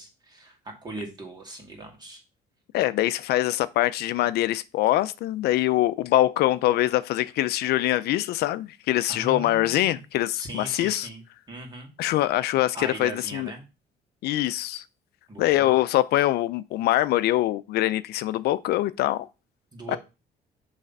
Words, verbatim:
acolhedor, assim, digamos. É, daí você faz essa parte de madeira exposta, daí o, o balcão talvez dá pra fazer com aqueles tijolinhos à vista, sabe? Aqueles tijolo Ah, maiorzinho, aqueles sim, sim, maciço. sim. Uhum. A churra- a A churrasqueira faz desse... ilhazinha, né? Isso. Daí eu Boa, só ponho o, o mármore ou o granito em cima do balcão e tal. do,